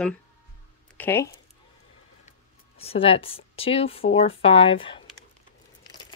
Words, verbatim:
Okay. So that's two, four, five,